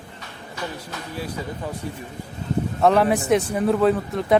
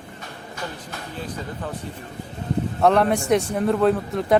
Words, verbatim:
Tabii şimdiki gençlere tavsiye ediyoruz. Allah mesut etsin, ömür boyu mutluluklar.